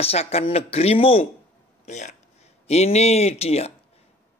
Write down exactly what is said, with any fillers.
Masakan negerimu. Ya. Ini dia.